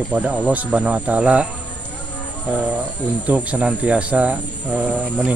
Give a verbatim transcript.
kepada Allah Subhanahu wa taala uh, untuk senantiasa uh, meningkatkan